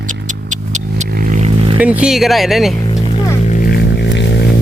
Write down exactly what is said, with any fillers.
ขึ้นขี้ก็ได้ได้นี่